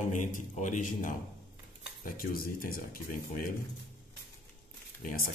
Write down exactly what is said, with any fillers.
realmente original. Tá aqui os itens, ó, que vem com ele. Vem essa